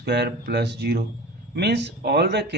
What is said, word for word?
square plus zero means all the